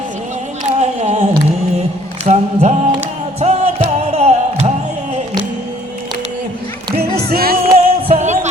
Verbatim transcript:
समझाना